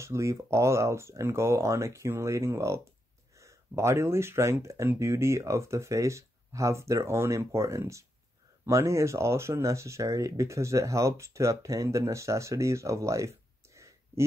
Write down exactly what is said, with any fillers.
to leave all else and go on accumulating wealth. Bodily strength and beauty of the face have their own importance. Money is also necessary because it helps to obtain the necessities of life.